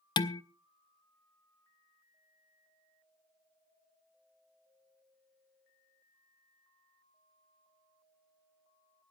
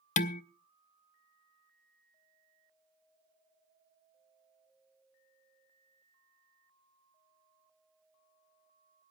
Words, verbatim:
(no speech)